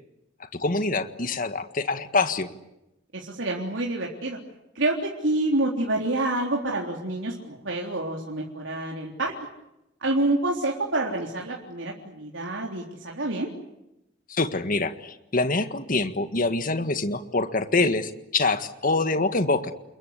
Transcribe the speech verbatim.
a tu comunidad y se adapte al espacio. Eso sería muy divertido. Creo que aquí motivaría algo para los niños como juegos o mejorar el parque. ¿Algún consejo para organizar la primera actividad y que salga bien? Súper, mira, planea con tiempo y avisa a los vecinos por carteles, chats o de boca en boca.